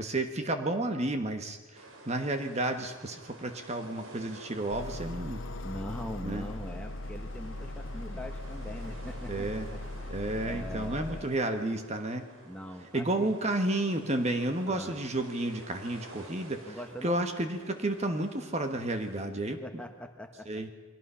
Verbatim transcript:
Você fica bom ali, mas na realidade, se você for praticar alguma coisa de tiro ao alvo, você não... Não, né? não, é, porque ele tem muitas facilidades também, né? É, é, então não é muito realista, né? Não. É igual o carrinho também. Eu não gosto de joguinho de carrinho de corrida, porque eu acho que, acredito que aquilo está muito fora da realidade. Aí eu não sei.